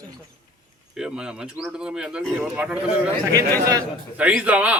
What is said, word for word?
మంచుకున్నట్టుందిగా మీ అందరికీ ఎవరు మాట్లాడుతున్నారు? సహిస్తావా?